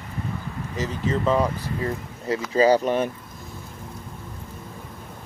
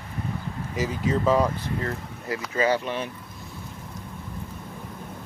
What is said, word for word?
Heavy gearbox here, heavy drive line.